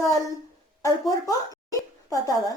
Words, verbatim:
al, al cuerpo y patada.